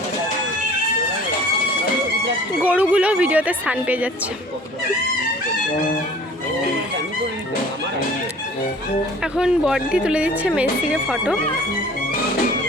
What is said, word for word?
গরুগুলো ভিডিওতে স্থান পেয়ে যাচ্ছে। এখন বর্দি তুলে দিচ্ছে মেসিকে ফটো।